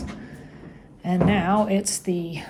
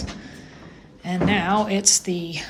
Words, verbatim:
And now it's the